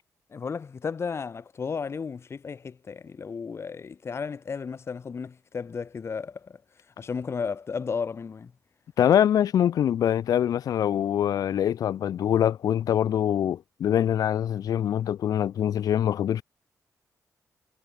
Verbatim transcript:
بقول لك الكتاب ده انا كنت بدور عليه ومش لاقيه في اي حته، يعني لو تعالى نتقابل مثلا اخد منك الكتاب ده كده عشان ممكن ابدا أبدأ اقرا منه يعني. تمام ماشي، ممكن نبقى نتقابل مثلا لو آه، لقيته هبقى اديهولك. وانت برضو بما ان انا عايز انزل جيم وانت بتقول انك بتنزل جيم خبير